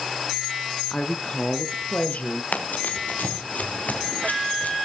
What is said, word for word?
I recall with pleasure